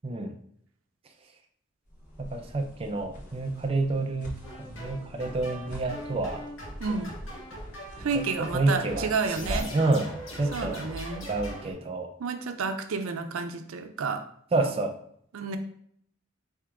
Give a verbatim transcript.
うん。だからさっきのニューカレドル、ニューカレドニアとは、うん、雰囲気がまた違うよね。うん、ちょっと違うけど。もうちょっとアクティブな感じというか。そうそう。ね、